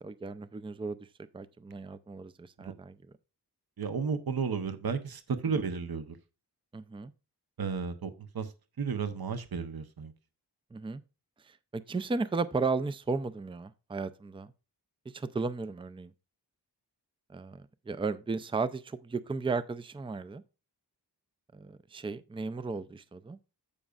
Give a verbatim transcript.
O yarın öbür gün zora düşsek belki bundan yardım alırız vs. der gibi. Ya, o mu o da olabilir. Belki statü de belirliyordur. Hı hı. Eee, toplumsal statüyle biraz maaş belirliyor sanki. Hı hı. Ben kimseye ne kadar para aldığını hiç sormadım ya hayatımda. Hiç hatırlamıyorum örneğin. Eee, ya, ör benim sadece çok yakın bir arkadaşım vardı. Eee, şey, memur oldu işte o da.